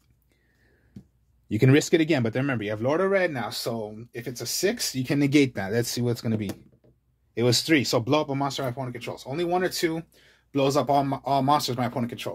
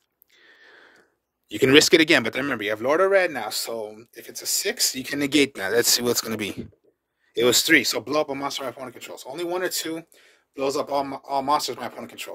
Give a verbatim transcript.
You can risk it again, but remember, you have Lord of Red now. So if it's a six, you can negate that. Let's see what it's going to be. It was three. So blow up a monster my opponent controls. Only one or two blows up all, all monsters my opponent controls.